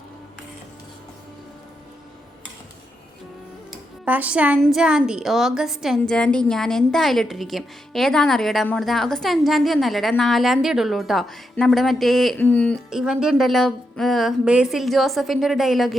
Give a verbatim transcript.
പക്ഷേ അഞ്ചാം തീയതി ഓഗസ്റ്റ് അഞ്ചാം തീയതി ഞാൻ എന്തായാലും ഇട്ടിരിക്കും. ഏതാണെന്നറിയടാ മോണത്? ഓഗസ്റ്റ് അഞ്ചാം തീയതി ഒന്നല്ലടാ, നാലാം തീയതി ഇടുള്ളൂ കേട്ടോ. നമ്മുടെ മറ്റേ ഇവൻ്റെ ഉണ്ടല്ലോ ബേസിൽ ജോസഫിൻ്റെ ഒരു ഡയലോഗ്